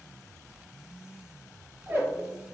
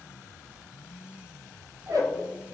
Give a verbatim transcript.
(no speech)